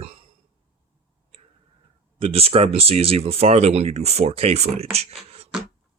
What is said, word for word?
the discrepancy is even farther when you do four K footage.